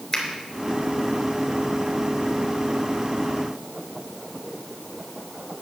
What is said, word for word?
(no speech)